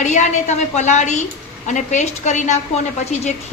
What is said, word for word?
કળિયાને તમે પલાળી અને પેસ્ટ કરી નાખો અને પછી જે